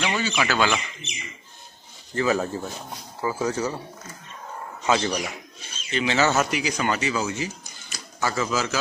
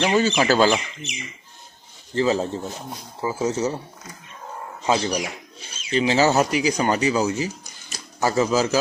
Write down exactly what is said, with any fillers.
वो भी कांटे वाला जी वाला जी वाला थोड़ा क्लोज करो। हाँ जी वाला ये मीनार हाथी के समाधि बाबू जी अकबर का